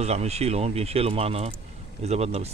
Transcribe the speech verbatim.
نرجع بنشيلهم بينشالوا معنا إذا بدنا